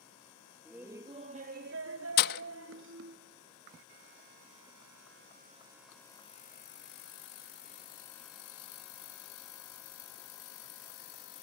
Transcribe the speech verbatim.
(no speech)